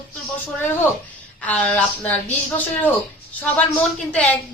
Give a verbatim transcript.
সত্তর বছরের হোক আর আপনার বিশ বছরের হোক, সবার মন কিন্তু এক